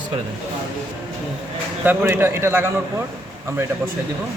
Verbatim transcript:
করে দেন। তারপর এটা এটা লাগানোর পর আমরা এটা বসাই দিব।